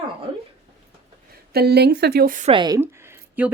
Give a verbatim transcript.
The length of your frame, you'll